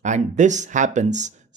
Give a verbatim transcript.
And this happens